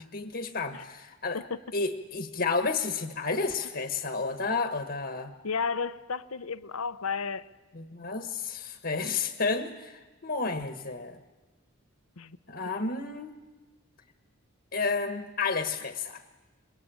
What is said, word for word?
Ich bin gespannt. Aber ich, ich glaube, sie sind Allesfresser, oder? Oder Ja, das dachte ich eben auch, weil was fressen Mäuse? Ähm, ähm, Allesfresser.